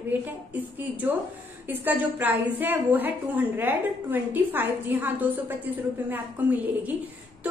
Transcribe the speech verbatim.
Wait है। इसकी जो इसका जो प्राइस है वो है टू हंड्रेड ट्वेंटी फाइव। जी हाँ, दो सौ पच्चीस रुपए में आपको मिलेगी।